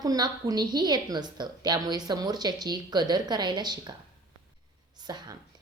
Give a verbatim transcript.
पुन्हा कुणीही येत नसतं, त्यामुळे समोरच्याची कदर करायला शिका. सहा.